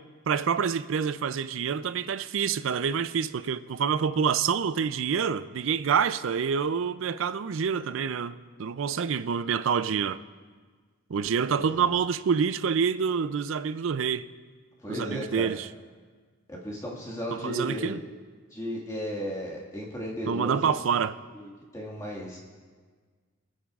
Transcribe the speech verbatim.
para as próprias empresas fazer dinheiro também está difícil, cada vez mais difícil, porque conforme a população não tem dinheiro, ninguém gasta e o mercado não gira também, né? Tu não consegue movimentar o dinheiro. O dinheiro está todo na mão dos políticos ali, do, dos amigos do rei, pois dos é, amigos cara. deles. É por isso que estão precisando Estão fazendo de, aqui. de é, empreendedores. Estão mandando para fora. Que tenham mais